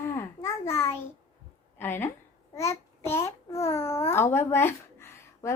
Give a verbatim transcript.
น้องลอยอะไรนะแวบแวบเอาแวบแวบ